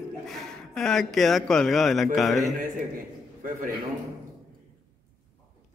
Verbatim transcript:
Ah, queda colgado de la cabeza. ¿Fue freno ese o qué? ¿Fue freno?